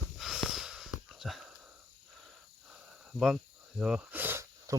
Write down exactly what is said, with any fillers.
자, 한번 요